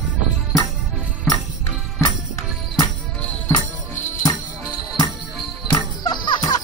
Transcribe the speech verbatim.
(no speech)